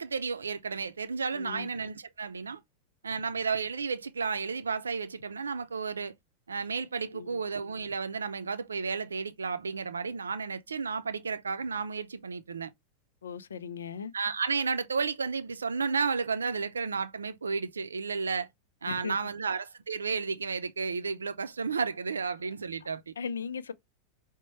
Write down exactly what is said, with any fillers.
எனக்கு தெரியும் ஏற்கனவே. தெரிஞ்சாலும் நான் என்ன ம். நெனச்சுப்பேன் அப்டின்னா, அ நம்ம இத எழுதி வச்சுக்கலாம். எழுதி பாஸ் ஆயி வச்சுட்டோம்னா, நமக்கு ஒரு அ மேல் படிப்புக்கும் ம். உதவும். இல்ல வந்து நம்ம எங்காவது போய் வேல தேடிக்கலாம் அப்டிங்கிற மாரி நான் நெனச்சு, நான் படிக்கிறக்காக நான் முயற்சி பண்ணிட்டுருந்தேன். ஓ! சரிங்க. அ ஆனா என்னோட தோழிக்கு வந்து இப்டி சொன்னோனே, அவளுக்கு வந்து அதுல இருக்கிற நாட்டமே போயிடுச்சு. இல்ல இல்ல அ நான் வந்து அரசு தேர்வே எழுதிக்குவேன் இதுக்கு. இது இவ்ளோ கஷ்டமா இருக்குது அப்டின்னு சொல்லிட்டாப்படி. அ நீங்க சொ